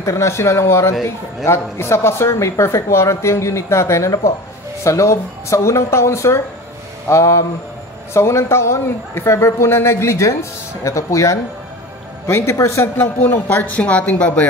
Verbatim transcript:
International ang warranty. Okay. At isa pa sir, may perfect warranty yung unit natin. Ano po? Sa loob, sa unang taon sir, um, sa unang taon, if ever po na negligence, ito po yan, twenty percent lang po ng parts yung ating babayaran.